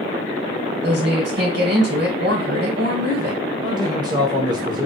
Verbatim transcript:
Those natives can't get into it or hurt it or move it. Hunting himself on this position.